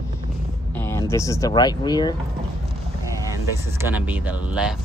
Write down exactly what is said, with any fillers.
And this is the right rear, and this is gonna be the left